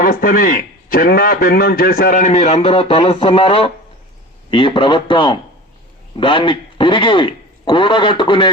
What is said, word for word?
వ్యవస్థని చిన్న భిన్నం చేశారని మీరందరూ తలుస్తున్నారు. ఈ ప్రభుత్వం దాన్ని తిరిగి కూడగట్టుకునే